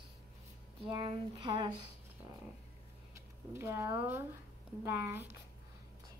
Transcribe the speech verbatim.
Jim Coaster. Go back